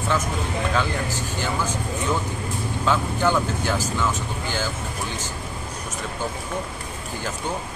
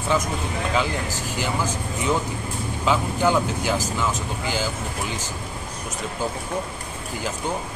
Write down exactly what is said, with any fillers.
Φράσουμε τη μεγάλη ανησυχία μας, διότι υπάρχουν και άλλα παιδιά στην ΆΟΣ τα οποία έχουν πωλήσει το στρεπτόκοκο και γι' αυτό